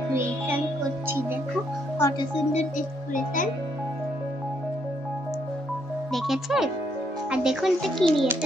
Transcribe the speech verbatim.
Decoration করছি। দেখো কত সুন্দর ডেকোরেশন, দেখেছে? আর দেখুন তো কি নিয়েছে।